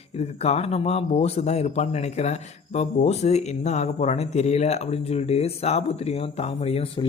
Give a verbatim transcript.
இதுக்கு காரணமாக போஸ் தான் இருப்பான்னு நினைக்கிறேன். இப்போ போஸ் என்ன ஆக போகிறானே தெரியல அப்படின்னு சொல்லிட்டு சாபுத்திரியும் தாமரையும் சொல்லி